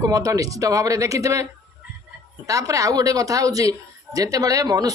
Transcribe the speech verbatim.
को निश्चित भाव में देखिथे। तापर आउ गोटे कथा हूँ जेतेबेले मनुष्य